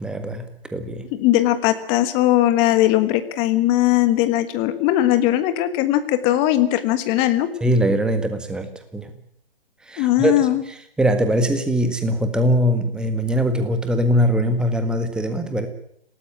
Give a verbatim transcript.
la verdad, creo que De la pata sola, del hombre caimán, de la llorona. Bueno, la llorona creo que es más que todo internacional, ¿no? sí, La Llorona internacional, según yo. Bueno, entonces, Ah, mira, ¿te parece si, si nos juntamos eh, mañana? Porque justo ahora tengo una reunión para hablar más de este tema, ¿te parece?